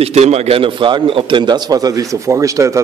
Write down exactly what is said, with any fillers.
Ich den mal gerne fragen, ob denn das, was er sich so vorgestellt hat,